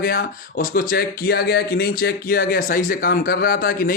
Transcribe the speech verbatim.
गया, उसको चेक किया गया कि नहीं चेक किया गया, सही से काम कर रहा था कि नहीं